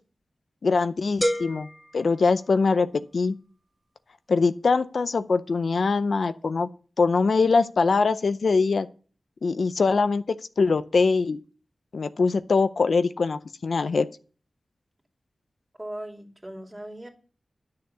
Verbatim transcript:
grandísimo, pero ya después me arrepentí. Perdí tantas oportunidades, mae, por no, por no medir las palabras ese día y, y solamente exploté y, y me puse todo colérico en la oficina del jefe. Ay, yo no sabía.